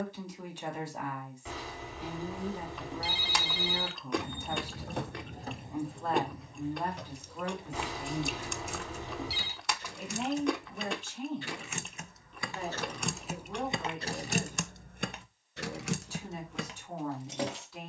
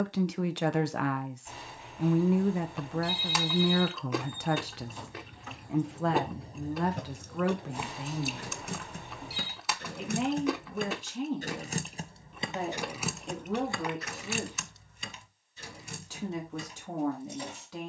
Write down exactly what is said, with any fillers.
looked into each other's eyes, and we knew that the breath of a miracle had touched us and fled and left us groping vainly. It may wear chains, but it will break through. The tunic was torn and stained.